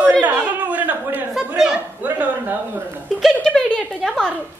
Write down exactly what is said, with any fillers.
എനിക്ക് പേടിയാട്ടോ, ഞാൻ മാറും.